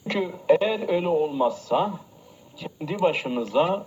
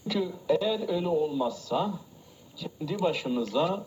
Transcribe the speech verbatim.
Çünkü eğer öyle olmazsa kendi başımıza